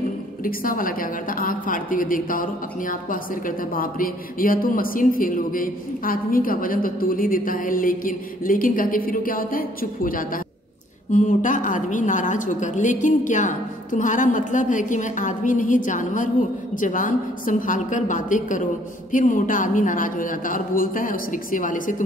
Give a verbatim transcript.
Rickshaw वाला क्या करता है, आँख फाड़ते हुए देखता और अपने आप को आश्चर्य करता है, बाप रे यह तो मशीन फेल हो गई, आदमी का वजन तो तोल ही देता है, लेकिन लेकिन करके फिर वो क्या होता है, चुप हो जाता है। मोटा आदमी नाराज होकर, लेकिन क्या तुम्हारा मतलब है कि मैं आदमी नहीं जानवर हूँ, जवान संभाल कर बातें करो। फिर मोटा आदमी नाराज हो जाता है और बोलता है उस रिक्शे वाले से, तुम